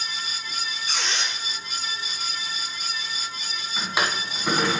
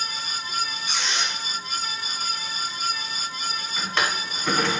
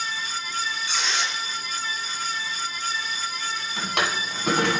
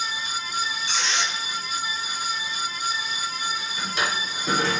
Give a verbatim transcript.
(no speech)